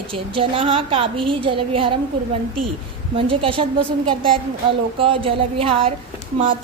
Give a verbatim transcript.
जनाः काभिः जलविहारं कुर्वन्ति म्हणजे कशात बसून करतायत लोक जलविहार. माता